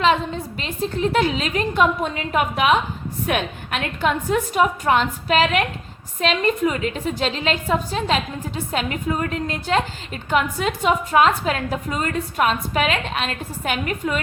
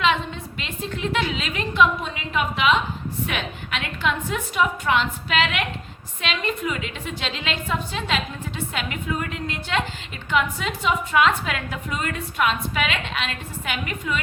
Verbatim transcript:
Cytoplasm is basically the living component of the cell and it consists of transparent semi-fluid. It is a jelly-like substance, that means it is semi-fluid in nature. It consists of transparent, the fluid is transparent and it is a semi-fluid